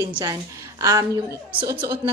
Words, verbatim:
Dyan. Um, yung suot-suot na